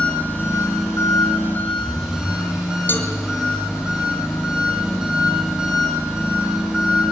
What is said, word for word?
(no speech)